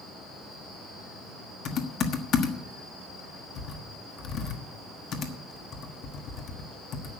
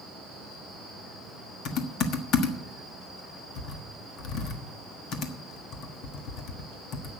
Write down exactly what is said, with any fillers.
(no speech)